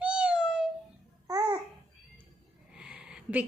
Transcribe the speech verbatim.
Meow. Ah.